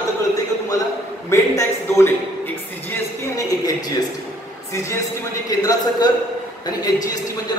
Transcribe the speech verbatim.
आता कळते का तुम्हाला? मेन टॅक्स दोन आहे, एक सीजीएसटी आणि एक एचजीएसटी. सीजीएसटी म्हणजे केंद्राचा कर आणि एचजीएसटी म्हणजे